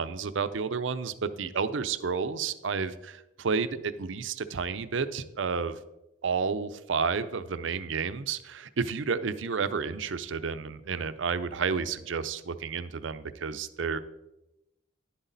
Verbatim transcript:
tons about the older ones, but the Elder Scrolls, I've played at least a tiny bit of all five of the main games. If you if you're ever interested in in it, I would highly suggest looking into them because they're